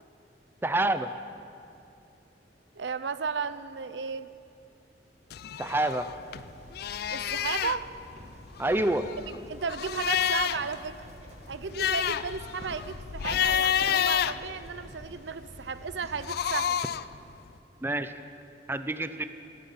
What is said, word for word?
سحابة. آه مثلا ايه؟ سحابة. السحابة؟ ايوه. انت بتجيب حاجات صعبة على فكرة. هيجيب لي هيجيب بالي السحابة هيجيب السحابة. هو طبيعي ان انا مش هتيجي دماغي في السحابة. اسأل هيجيب السحابة. ماشي هديك التك